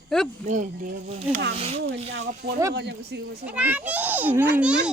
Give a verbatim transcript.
อึ๊บเดี๋ยวเดี๋ยวถามลูกเห็นยาวกระปุกแล้วก็จะไปซื้อมาซื้อ